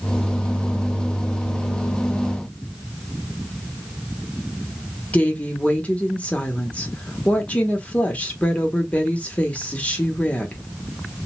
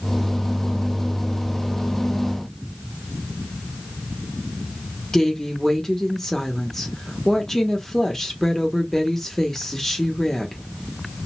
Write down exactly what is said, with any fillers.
Davy waited in silence, watching a flush spread over Betty's face as she read.